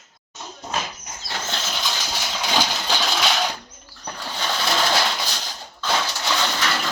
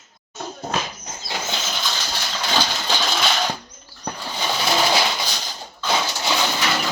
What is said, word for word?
(no speech)